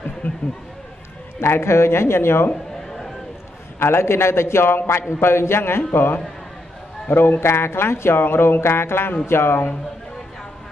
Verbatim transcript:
đại khơi nhé nhân nhóm à lấy cái nơi ta chọn bạch bơi chắc á có rôn ca class chọn rôn ca class chọn